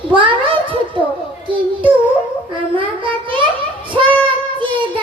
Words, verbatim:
বড় ছোট কিন্তু আমার কাছে